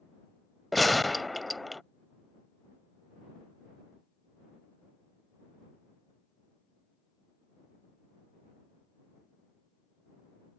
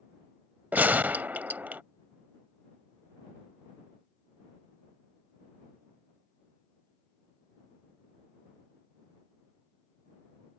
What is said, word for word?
(no speech)